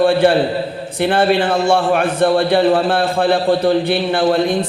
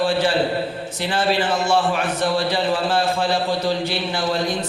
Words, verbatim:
Sinabi ng Allah Azza wa Jal, "Wa ma khalaqatul jinna wal insa